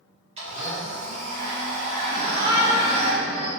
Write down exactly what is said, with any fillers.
(no speech)